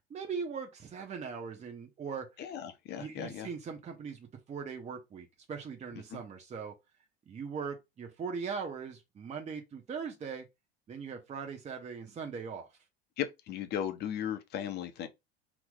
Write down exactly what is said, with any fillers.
Maybe you work seven hours in or Yeah, yeah, you yeah, you've yeah. seen some companies with the four-day work week, especially during the Mhm. summer. So, you work your forty hours Monday through Thursday, then you have Friday, Saturday, and Sunday off. Yep, and you go do your family thing.